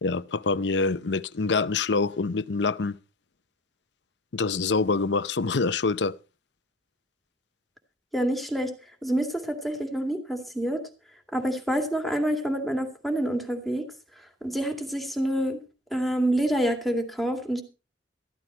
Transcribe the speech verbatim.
ja, Papa mir mit einem Gartenschlauch und mit einem Lappen das sauber gemacht von meiner Schulter. Ja, nicht schlecht. Also mir ist das tatsächlich noch nie passiert, aber ich weiß noch einmal, ich war mit meiner Freundin unterwegs und sie hatte sich so eine ähm, Lederjacke gekauft und